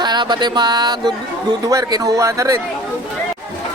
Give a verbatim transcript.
Hanap pati mga good, good wire, kinuha na rin.